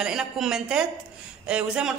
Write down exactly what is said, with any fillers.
لقينا الكومنتات وزي ما